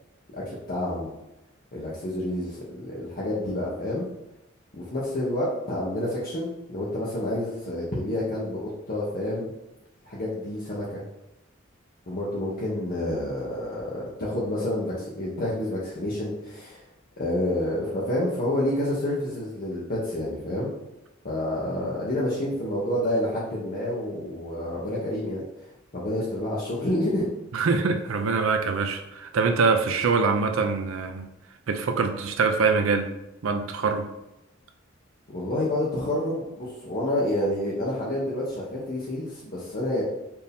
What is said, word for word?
الاكل بتاعهم، الاكسسوارز، الحاجات دي بقى، فاهم؟ وفي نفس الوقت عندنا سيكشن لو انت مثلا عايز تبيع كلب، قطة، فاهم؟ الحاجات دي، سمكة. وبرضه ممكن آه، تاخد مثلا vaccine- تحجز فاكسينيشن. فاهم؟ فهو ليه كذا سيرفيسز للبيتس يعني، فاهم؟ فادينا ماشيين في الموضوع ده الى حد ما، وربنا كريم يعني. ربنا يستر بقى على الشغل. ربنا معاك يا باشا. طب انت في الشغل عامة آه، بتفكر تشتغل في اي مجال بعد التخرج؟ والله بعد التخرج، بص، وانا يعني انا حاليا دلوقتي شغال تلي سيلز، بس انا